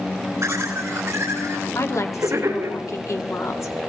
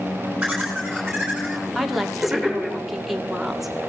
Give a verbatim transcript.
I'd like to see her walking eight miles.